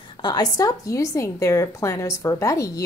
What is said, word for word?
Uh, I stopped using their planners for about a year.